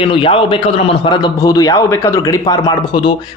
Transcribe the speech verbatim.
ಏನು, ಯಾವ ಬೇಕಾದ್ರೂ ನಮ್ಮನ್ನು ಹೊರದಬ್ಬಬಹುದು, ಯಾವ ಬೇಕಾದ್ರೂ ಗಡಿಪಾರು ಮಾಡಬಹುದು.